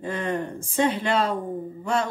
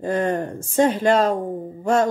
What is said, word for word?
سهلة